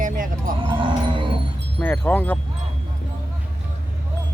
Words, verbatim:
แม่แม่กระท้องแม่ท้องครับ